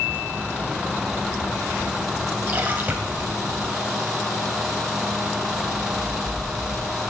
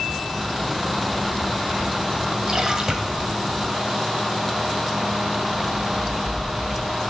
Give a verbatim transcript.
(no speech)